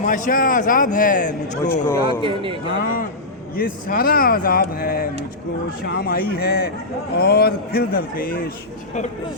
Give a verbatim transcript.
माशा अजाब है मुझको, मुझको। हाँ ये सारा अजाब है मुझको। शाम आई है और फिर दरपेश